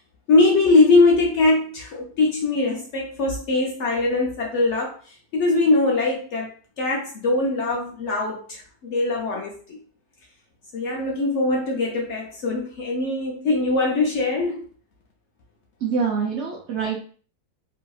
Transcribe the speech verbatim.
Maybe living with a cat would teach me respect for space, silence, and subtle love, because we know, like, that cats don't love loud, they love honesty. So, yeah, I'm looking forward to get a pet soon. Anything you want to share? Yeah, you know, right